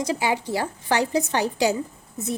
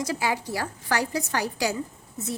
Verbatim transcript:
जब ऐड किया five plus five ten,